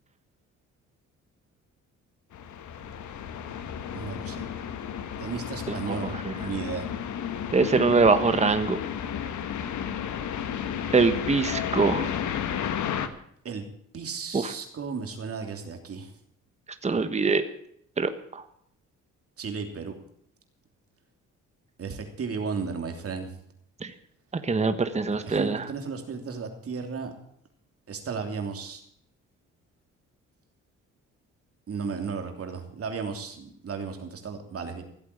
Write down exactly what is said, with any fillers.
No lo sé. Tenista Es español, bajo, sí. ni idea. Debe ser uno de bajo rango. El pisco. El Uf, pisco me suena que es de aquí. esto lo olvidé. Pero Chile y Perú. Effective Wonder, my friend. a quién no pertenecen los ¿A quién piedras. pertenecen los piratas de la Tierra? Esta la habíamos... No, me, no lo recuerdo. La habíamos, la habíamos contestado. Vale, bien.